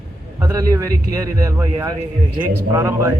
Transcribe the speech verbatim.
ಅದರಲ್ಲಿ very clear ಇದೆ ಅಲ್ವಾ, ಯಾರು ಹೇಗೆ ಪ್ರಾರಂಭ